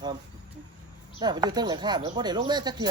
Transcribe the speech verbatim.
ครับน่าไปอยู่ทั้งหลังคาเหมือนพอเดี๋ยวลงแม่จะเขีย